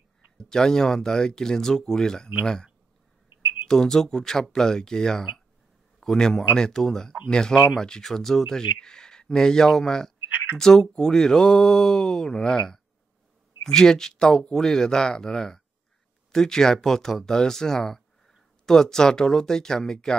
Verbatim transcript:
cho nhau tới cái liên giúp cũ đi lại nữa nè tuần giúp cũ chắp lời kia à cũ niệm mỏ này tuần đó niệm lo mà chỉ chuẩn giúp thôi gì niệm yêu mà giúp cũ đi đâu nữa nè giết tàu cũ đi rồi ta nữa nè từ chỉ hai bộ thầu tới xưa ha tôi cho cho lúc tới kia mình cả